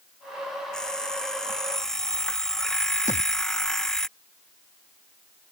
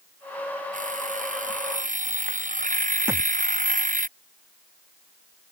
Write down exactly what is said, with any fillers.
(no speech)